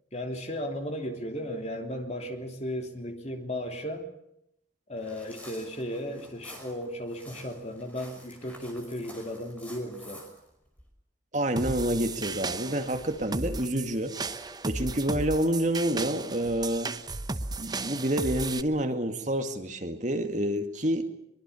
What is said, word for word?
Yani şey anlamına getiriyor değil mi? Yani ben başlangıç seviyesindeki maaşa e, işte şeye işte ş- o çalışma şartlarına ben üç dört yıllık tecrübeli adam buluyorum zaten. Aynen ona getirdi abi ve hakikaten de üzücü. E çünkü böyle olunca ne oluyor? Ee, bu bile benim dediğim hani uluslararası bir şeydi. Ee, ki